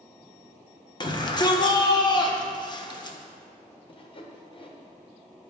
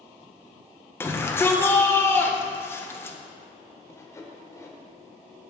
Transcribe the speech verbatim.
Come on!